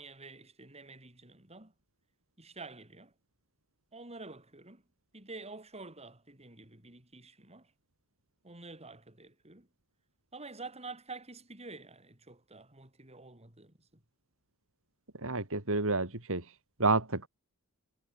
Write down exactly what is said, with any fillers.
ve işte N E M E region'ından işler geliyor. Onlara bakıyorum. Bir de offshore'da dediğim gibi bir iki işim var. Onları da arkada yapıyorum. Ama zaten artık herkes biliyor yani çok da motive olmadığımızı. Herkes böyle birazcık şey rahat takılıyor.